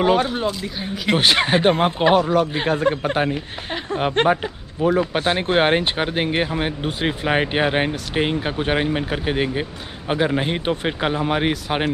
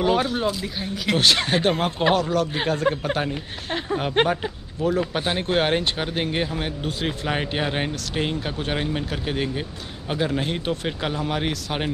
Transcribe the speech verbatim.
और ब्लॉग दिखाएंगे तो शायद हम आपको और ब्लॉग दिखा सके, पता नहीं। बट वो लोग पता नहीं कोई अरेंज कर देंगे, हमें दूसरी फ़्लाइट या रेंट स्टेइंग का कुछ अरेंजमेंट करके देंगे। अगर नहीं तो फिर कल हमारी साढ़े